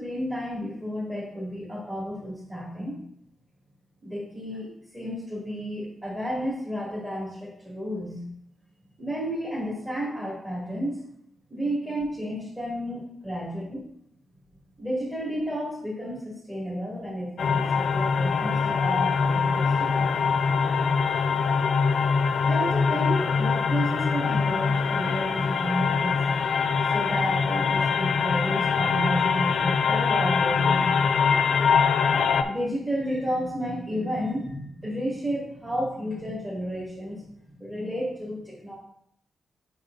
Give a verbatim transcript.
Screen time before bed could be a powerful starting. The key seems to be awareness rather than strict rules. When we understand our patterns, we can change them gradually. Digital detox becomes sustainable when it feels supportive instead of imposed. I also think workplaces could encourage regular digital meetings so that workers could reduce technology overall well-being. Digital detox might even reshape how future generations relate to technology.